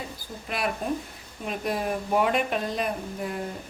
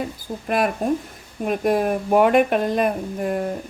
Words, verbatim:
சூப்பராக இருக்கும். உங்களுக்கு பார்டர் கலரில் இந்த